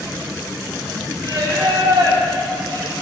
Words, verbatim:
(no speech)